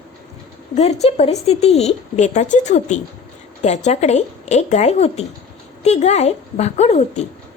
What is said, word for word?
घरची परिस्थितीही बेताचीच होती. त्याच्याकडे एक गाय होती. ती गाय भाकड होती.